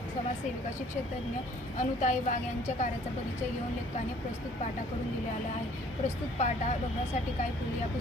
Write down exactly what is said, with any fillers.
समाजसेविका, शिक्षणतज्ञ अनुताई वाघ यांच्या कार्याचा परिचय घेऊन लेखकाने प्रस्तुत पाटा करून दिलेला आहे. प्रस्तुत पाटा डोंगरासाठी काय फुले या